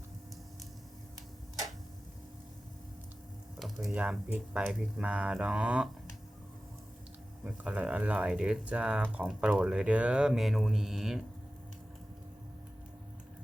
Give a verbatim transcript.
ก็พยายามพลิกไปพลิกมาเนาะมันก็เลยอร่อยเด้อจ้าของโปรดเลยเด้อเมนูนี้